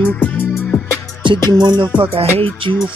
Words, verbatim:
To the motherfucker, I hate you.